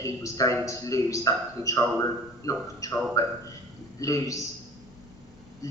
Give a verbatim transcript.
he was going to lose that control, of, not control, but lose